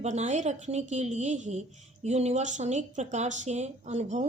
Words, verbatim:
बनाए रखने के लिए ही यूनिवर्स अनेक प्रकार से अनुभवों